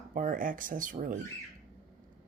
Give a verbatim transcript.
bar access really